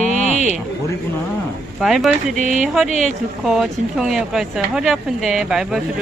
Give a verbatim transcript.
머리구나. 말벌술이 허리에 좋고 진통에 효과 있어요. 허리 아픈데 말벌술을